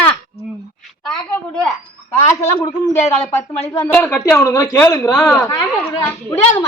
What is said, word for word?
காக்க குடு காசெல்லாம் கொடுக்க முடியாது. காலை பத்து மணிக்கு வந்து கட்டி அவனுங்க கேளுங்கறான். முடியாது.